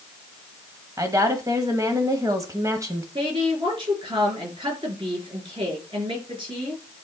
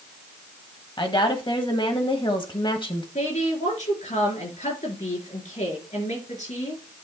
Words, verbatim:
I doubt if there's a man in the hills can match him. Sadie, won't you come and cut the beef and cake and make the tea?